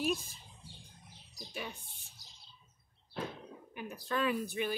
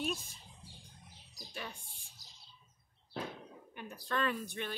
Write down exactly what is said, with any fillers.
Look at this. And the fern's really